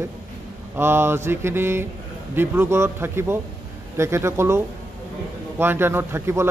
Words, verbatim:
যিখিনি ডিব্ৰুগড়ত থাকিব তেখেতসকলেও কোৱাৰেণ্টাইনত থাকিব লাগে।